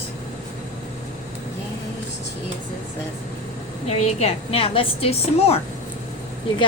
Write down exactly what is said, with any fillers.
Yes, Jesus. There you go. Now let's do some more. You got